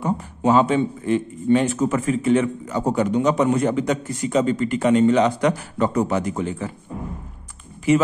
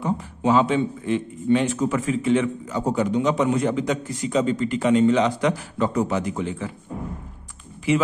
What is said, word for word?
वहाँ पे मैं इसके ऊपर फिर क्लियर आपको कर दूंगा, पर मुझे अभी तक किसी का भी पीटी का नहीं मिला आज तक डॉक्टर उपाधि को लेकर।